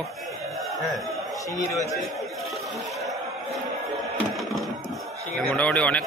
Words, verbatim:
হ্যাঁ শিঙি রয়েছে, মোটামুটি অনেক